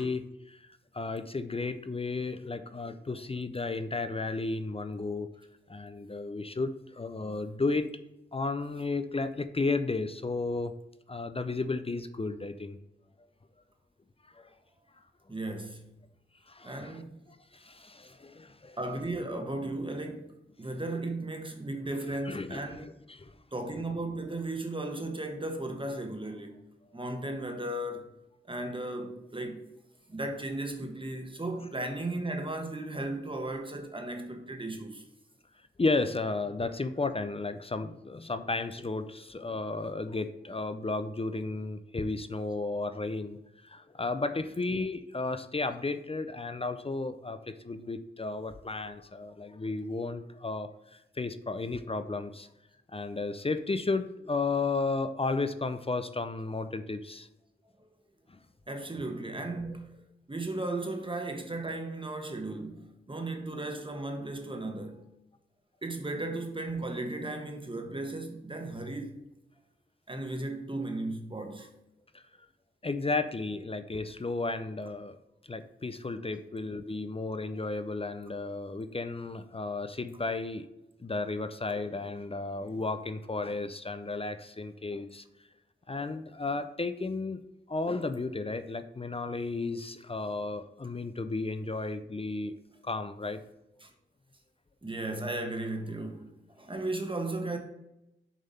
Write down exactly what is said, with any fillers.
uh, it's a great way like uh, to see the entire valley in one go, and uh, we should uh, do it on a, cl- a clear day, so uh, the visibility is good, I think. Yes, and agree about you, uh, like whether it makes big difference. And talking about weather, we should also check the forecast regularly. Mountain weather and uh, like that changes quickly. So planning in advance will help to avoid such unexpected issues. Yes, uh, that's important. Like some sometimes roads uh, get uh, blocked during heavy snow or rain. Uh, but if we uh, stay updated and also uh, flexible with uh, our plans, uh, like we won't uh, face pro- any problems. And uh, safety should uh, always come first on mountain trips. Absolutely. And we should also try extra time in our schedule. No need to rush from one place to another. It's better to spend quality time in fewer places than hurry and visit too many spots. Exactly, like a slow and uh, like peaceful trip will be more enjoyable, and uh, we can uh, sit by the riverside and uh, walk in forest and relax in caves and uh, take in all the beauty, right? Like Manali is uh, meant to be enjoyably calm, right? Yes, I agree with you. And we should also catch